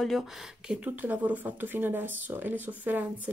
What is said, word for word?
che tutto il lavoro fatto fino adesso e le sofferenze